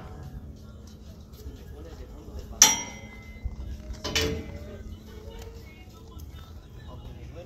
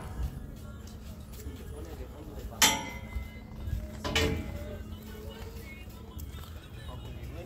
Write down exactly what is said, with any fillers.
(no speech)